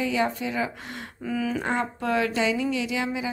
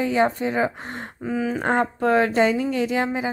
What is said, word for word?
या फिर आप डाइनिंग एरिया में रख